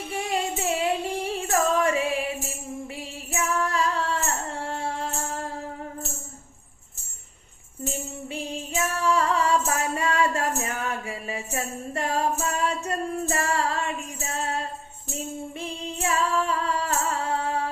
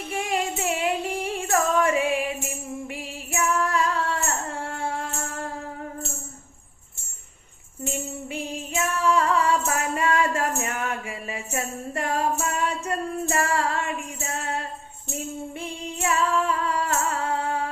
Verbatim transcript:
ದೇಣಿದೋರೆ ನಿಂಬಿಗ ನಿಂಬಿಯ ಬನದ ಮ್ಯಾಗಲ ಚಂದಮ ಚಂದಾಡಿದ ನಿಂಬಿಯ